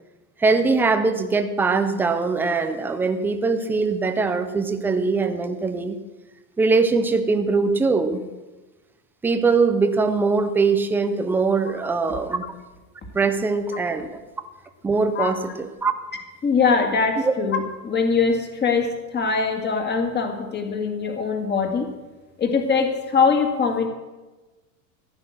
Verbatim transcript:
Healthy habits get passed down, and uh, when people feel better physically and mentally, relationship improve too. People become more patient, more uh, present, and more positive. Yeah, that's true. When you're stressed, tired, or uncomfortable in your own body, it affects how you communicate